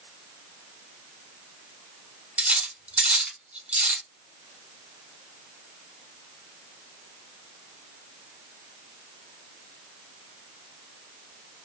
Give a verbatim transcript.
(no speech)